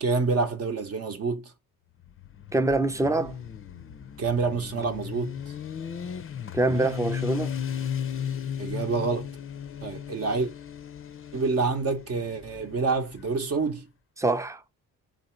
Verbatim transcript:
كان بيلعب في الدوري الاسباني مظبوط. كان بيلعب نص ملعب. كان بيلعب نص ملعب مظبوط. كان بيلعب في برشلونة. اجابه غلط. طيب اللعيب اللي عندك آه، بيلعب في الدوري السعودي. صح.